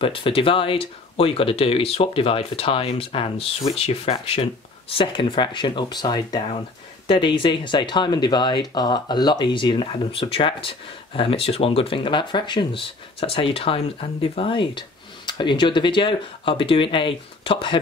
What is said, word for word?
But for divide, all you've got to do is swap divide for times and switch your fraction, second fraction upside down. Dead easy. I say time and divide are a lot easier than add and subtract. Um, it's just one good thing about fractions. So that's how you times and divide. Hope you enjoyed the video. I'll be doing a top heavy